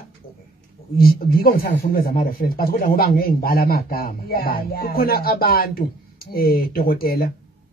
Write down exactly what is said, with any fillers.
yiko ngithanda ngifuna ukwenza ama reference but kodwa ngoba ngeke ngibala amagama abantu kukhona abantu eh dokotela